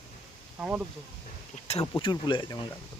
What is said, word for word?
আমারও তো প্রচুর ফুলে গেছে আমার গাছগুলো।